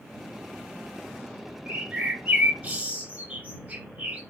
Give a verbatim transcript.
(no speech)